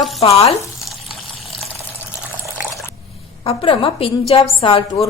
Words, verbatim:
பால், அப்புறமா pinch of salt, ஒரு